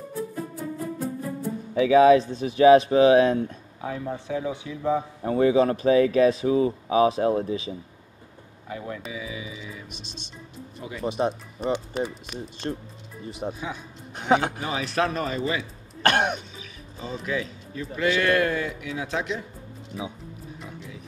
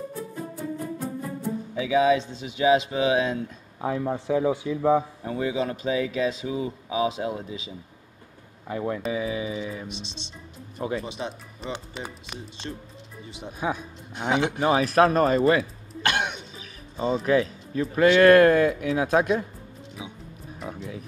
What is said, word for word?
Hey guys, this is Jasper and I'm Marcelo Silva, and we're gonna play Guess Who R S L edition. I win. Um, okay. Go start. Go, shoot. You start. I, no, I start. No, I win. Okay. You play uh, in attacker? No. Okay.